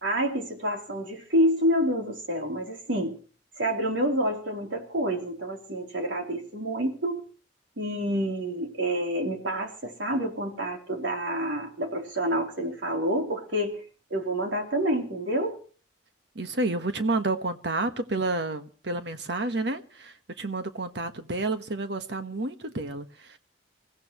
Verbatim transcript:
Ai, que situação difícil, meu Deus do céu. Mas assim, você abriu meus olhos para muita coisa. Então, assim, eu te agradeço muito. E é, me passa, sabe, o contato da, da profissional que você me falou, porque eu vou mandar também, entendeu? Isso aí, eu vou te mandar o contato pela, pela mensagem, né? Eu te mando o contato dela, você vai gostar muito dela.